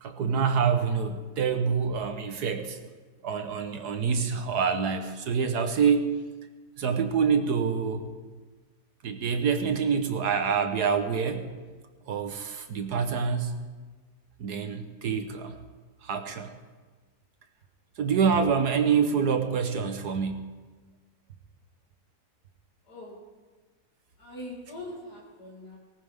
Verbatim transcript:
ca- could not have you know terrible um effects on on on his or her life. So yes, I'll say some people need to they, they definitely need to uh, uh, be aware of the patterns, then take um, action. So do you have um, any follow up questions for me? Oh, I don't have one now.